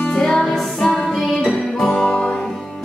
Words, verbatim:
Tell me something more.